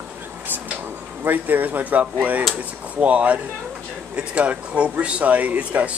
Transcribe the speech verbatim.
Right there is my drop away. It's a quad. It's got a Cobra sight. It's got